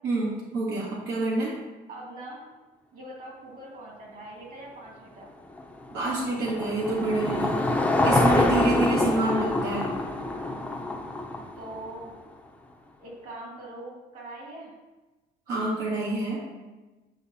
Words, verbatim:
हुँ, हो गया, अब क्या करना है? अब ना ये बताओ कुकर कौन सा ढाई लीटर या पाँच लीटर? पाँच लीटर का है ये तो बड़े वाला। इसमें ना धीरे-धीरे सामान लगता है। तो एक काम करो, कढ़ाई है? हाँ, कढ़ाई है।